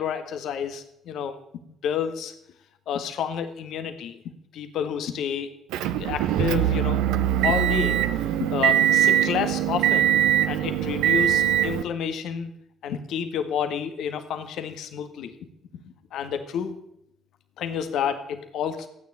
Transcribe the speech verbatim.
exercise, you know, builds a stronger immunity. People who stay active, you know, all day uh, sick less often, and it reduce inflammation and keep your body, you know, functioning smoothly. And the true thing is that it also